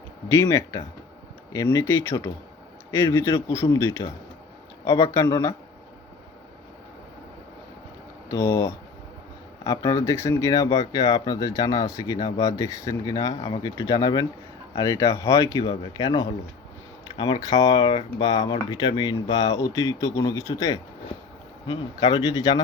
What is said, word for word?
ডিম একটা, এমনিতেই ছোট, এর ভিতরে কুসুম দুইটা। অবাক কাণ্ড না? তো আপনারা দেখছেন কিনা বা আপনাদের জানা আছে কিনা বা দেখছেন কিনা আমাকে একটু জানাবেন। আর এটা হয় কিভাবে, কেন হলো? আমার খাওয়ার বা আমার ভিটামিন বা অতিরিক্ত কোনো কিছুতে হুম কারো যদি জানা